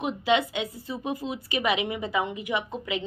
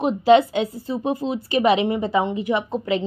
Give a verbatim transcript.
आपको दस ऐसे सुपर फूड्स के बारे में बताऊंगी जो आपको प्रेगनेंट